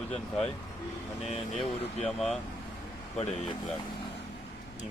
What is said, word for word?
વજન થાય અને નેવું રૂપિયામાં પડે એક લાખ.